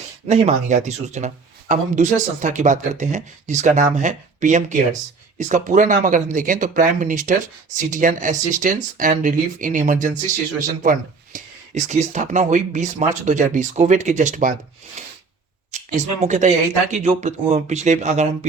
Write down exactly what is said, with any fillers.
नहीं मांगी जाती सूचना। अब हम दूसरे संस्था की बात करते हैं जिसका नाम है पीएम केयर्स। इसका पूरा नाम अगर हम देखें तो prime minister citizen assistance and relief in emergency situation fund. इसकी स्थापना हुई बीस मार्च दो हज़ार बीस, कोविड के जस्ट बाद। इसमें मुख्यतः यही था कि जो पिछले अगर हम